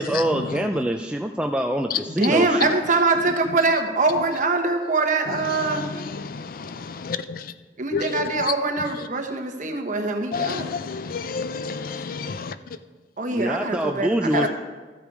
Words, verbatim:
Oh, gambling shit. I'm talking about on the casino. Damn, shit. Every time I took her for that over and under for that, uh, anything I did over and under rushing and receiving with him, he got it. Oh, yeah. Yeah, I, I thought Bougie was.